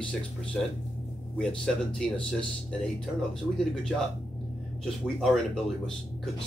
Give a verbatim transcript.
six percent. We had seventeen assists and eight turnovers, so we did a good job. Just we our inability was couldn't